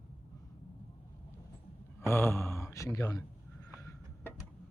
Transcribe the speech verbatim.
아, 신기하네.